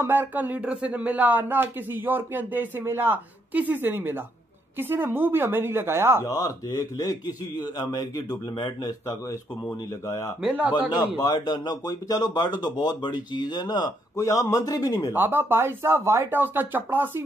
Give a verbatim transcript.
American leader से न मिला, ना किसी यूरोपियन देश से मिला, किसी से नहीं मिला, किसी ने मुंह भी हमें नहीं लगाया। यार देख ले, किसी अमेरिकी डिप्लोमेट ने इस तक इसको मुंह नहीं लगाया, मिला ना बाइडन ना कोई। चलो बाइडन तो बहुत बड़ी चीज है ना, कोई आम मंत्री भी नहीं मिला। अब भाई साहब व्हाइट हाउस का चपरासी